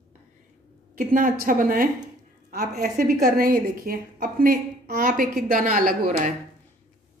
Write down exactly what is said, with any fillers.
कितना अच्छा बना है। आप ऐसे भी कर रहे हैं, ये देखिए अपने आप एक एक दाना अलग हो रहा है।